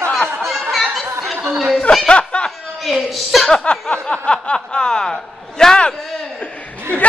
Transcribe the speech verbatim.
Yes! Yes!